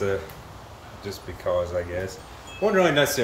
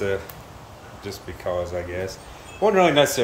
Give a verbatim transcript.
uh, just because, I guess. Wasn't really necessary.